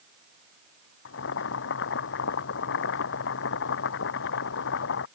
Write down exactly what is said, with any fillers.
(no speech)